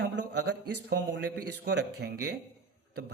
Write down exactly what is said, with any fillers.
हम लोग अगर इस फॉर्मूले पे इसको रखेंगे तो